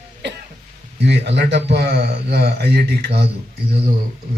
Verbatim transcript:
ఇవి అల్లటప్పగా అయ్యేటి కాదు, ఇదేదో